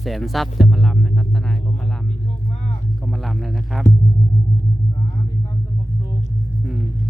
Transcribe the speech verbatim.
แสนทรัพย์จะมาลำนะครับทนายก็มาลำก็มาลำเลยนะครับ